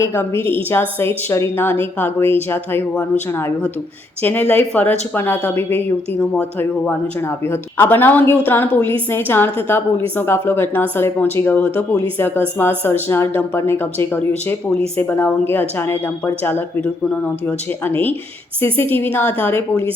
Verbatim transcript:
ગંભીર ઈજા સહિત શરીરના અનેક ભાગોએ ઈજા થઈ હોવાનું જણાવ્યું હતું, જેને લઈ ફરજ પરના તબીબે યુવતીનું મોત થયું હોવાનું જણાવ્યું હતું। આ બનાવ અંગે ઉત્તરાયણ પોલીસને જાણ થતાં પોલીસનો કાફલો ઘટના સ્થળે પહોંચી ગયો હતો। પોલીસે અકસ્માત સર્જનાર ડમ્પરને કબજે કર્યું છે। પોલીસે બનાવ અંગે અજાણ્યા ડમ્પર ચાલક વિરુદ્ધ ગુનો નોંધ્યો છે અને સીસીટીવીના આધારે પોલીસ